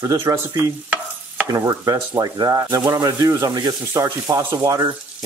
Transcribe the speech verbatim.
For this recipe, it's gonna work best like that. And then what I'm gonna do is I'm gonna get some starchy pasta water